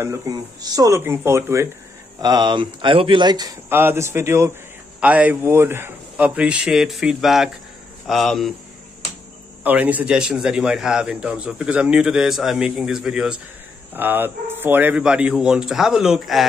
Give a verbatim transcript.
I'm looking so looking forward to it. um, I hope you liked uh, this video. I would appreciate feedback um, or any suggestions that you might have in terms of, because I'm new to this, I'm making these videos uh, for everybody who wants to have a look at